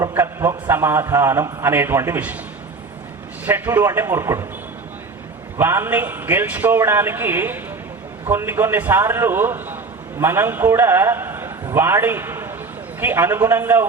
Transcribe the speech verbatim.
మూర్ఖత్వ సమాధానం అనేటువంటి విషయం. శఠుడు అంటే మూర్ఖుడు. వాణ్ణి గెలుచుకోవడానికి కొన్ని కొన్నిసార్లు మనం కూడా వాడికి అనుగుణంగా